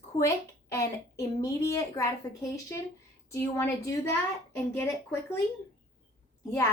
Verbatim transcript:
quick and immediate gratification. Do you want to do that and get it quickly? Yeah.